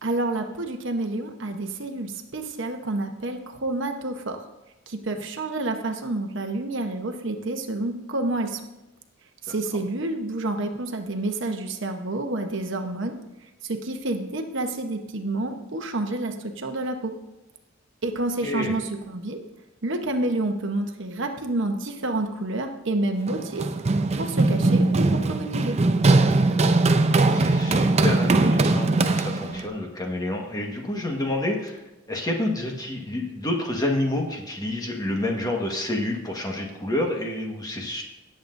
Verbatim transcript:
Alors la peau du caméléon a des cellules spéciales qu'on appelle chromatophores, qui peuvent changer la façon dont la lumière est reflétée selon comment elles sont. Ces cellules bougent en réponse à des messages du cerveau ou à des hormones, ce qui fait déplacer des pigments ou changer la structure de la peau. Et quand ces changements se combinent, le caméléon peut montrer rapidement différentes couleurs et même motifs pour se cacher ou pour communiquer. Ça fonctionne, le caméléon. Et du coup, je me demandais, est-ce qu'il y a d'autres, d'autres animaux qui utilisent le même genre de cellules pour changer de couleur et où c'est